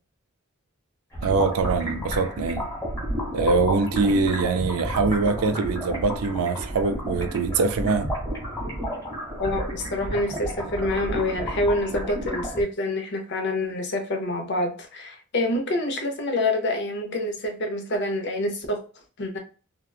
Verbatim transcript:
اه طبعا انبسطنا يعني. آه، وانتي يعني حاولي بقى كده تبقي تظبطي مع صحابك وتبقي تسافري معاهم. اه الصراحة نفسي أسافر معاهم أوي، هنحاول نظبط الصيف ده إن احنا فعلا نسافر مع بعض. إيه، ممكن مش لازم الغردقة، يعني ممكن نسافر مثلا العين السخنة.